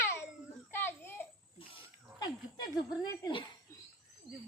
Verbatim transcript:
Kaget. Kaget, super net.